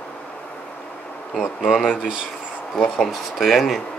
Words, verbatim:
Вот, но она здесь в плохом состоянии.